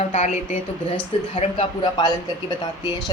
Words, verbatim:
उतार लेते हैं तो गृहस्थ धर्म का पूरा पालन करके बताते हैं।